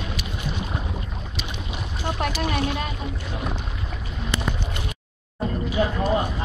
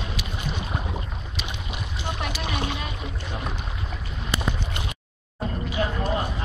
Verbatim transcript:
เข้าไปข้างในไม่ได้